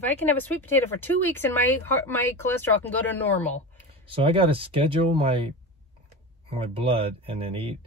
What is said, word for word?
If I can have a sweet potato for two weeks and my heart, my cholesterol can go to normal. So I got to schedule my my blood and then eat